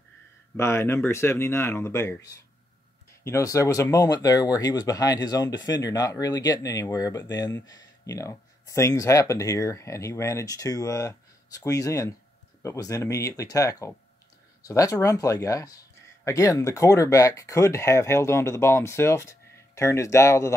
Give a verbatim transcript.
by number seventy-nine on the Bears. You notice there was a moment there where he was behind his own defender, not really getting anywhere, but then, you know, things happened here, and he managed to uh, squeeze in, but was then immediately tackled. So that's a run play, guys. Again, the quarterback could have held on to the ball himself, turned his dial to the